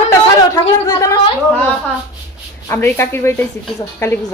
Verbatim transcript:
আমরা এই কাকির বাড়িতে এসেছি পুজো, কালী পুজো।